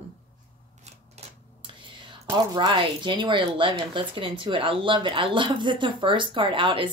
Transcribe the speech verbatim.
All right, January eleventh, let's get into it. I love it. I love that the first card out is